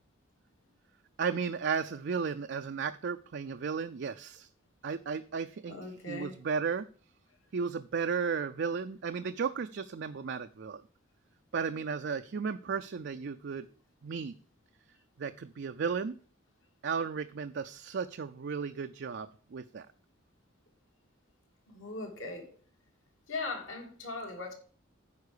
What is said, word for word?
I mean, as a villain, as an actor playing a villain, yes, I I, I think he was Okay. better. He was a better villain. I mean, the Joker is just an emblematic villain, but I mean, as a human person that you could meet that could be a villain, Alan Rickman does such a really good job with that. Oh, okay. Yeah, I'm totally right.